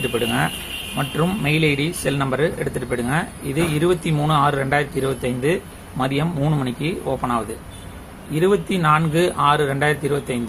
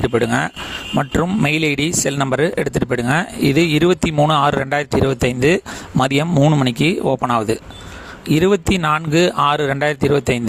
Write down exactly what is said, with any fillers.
போயிடுங்க மற்றும் mail ID செல் number எடுத்துகிட்டு போயிடுங்க. இது இருபத்தி மூணு ஆறு ரெண்டாயிரத்தி இருபத்தைந்து மதியம் மூணு மணிக்கு ஓப்பன் ஆகுது. இருபத்தி நான்கு ஆறு ரெண்டாயிரத்தி இருபத்தைந்து